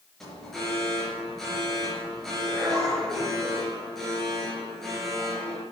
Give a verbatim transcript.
(no speech)